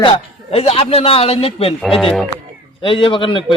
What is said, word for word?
এই যে আপনি না লিখবেন এই যে এই যে বাগান লিখবেন